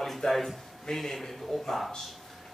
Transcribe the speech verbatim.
kwaliteit meenemen in de opnames.